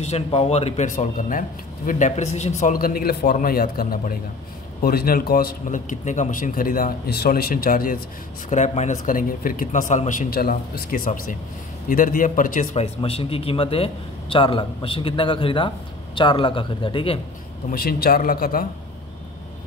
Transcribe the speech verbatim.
Resistant power repair solve करना है तो फिर डेप्रिसिएशन सॉल्व करने के लिए फॉर्मूला याद करना पड़ेगा। ओरिजिनल कॉस्ट मतलब कितने का मशीन ख़रीदा, इंस्टॉलेशन चार्जेस, स्क्रैप माइनस करेंगे, फिर कितना साल मशीन चला उसके हिसाब से। इधर दिया परचेस प्राइस, मशीन की कीमत है चार लाख, मशीन कितने का ख़रीदा, चार लाख का ख़रीदा, ठीक है। तो मशीन चार लाख का था,